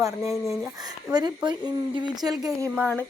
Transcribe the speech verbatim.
പറഞ്ഞു കഴിഞ്ഞ് കഴിഞ്ഞാൽ ഇവരിപ്പോൾ ഇൻഡിവിജ്വൽ ഗെയിമാണ്